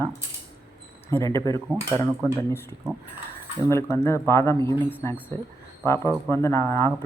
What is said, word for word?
ரெண்டு பேருக்கும் தருணுக்கும் தன்னிஸ்ரீக்கும். இவங்களுக்கு வந்து பாதாம் ஈவினிங் ஸ்நாக்ஸு. பாப்பாவுக்கு வந்து நான் நாகப்பழம்